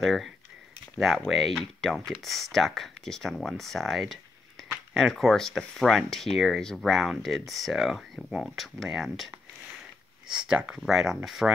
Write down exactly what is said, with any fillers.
That way you don't get stuck just on one side. And of course the front here is rounded, so it won't land stuck right on the front.